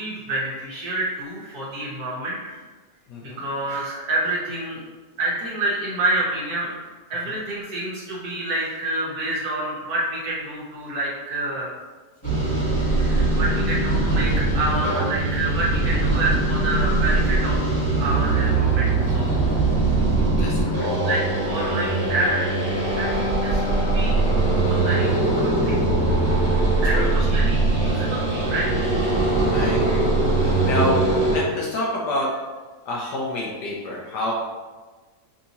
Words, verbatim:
be beneficial too for the environment, Mhm. because everything, I think, like in my opinion, Mhm. everything seems to be like uh, based on what we can do to like uh, what we can do to make our like uh, what we can do uh, for the benefit of our environment. So Yes. like following that, I think this would be a very good thing and a very usable thing, right? I agree. Now, let, let's talk about a homemade paper. How